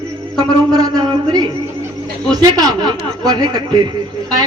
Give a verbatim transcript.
कमरों मरा ना उसे काम बढ़े करते